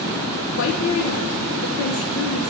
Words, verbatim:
White Berry fish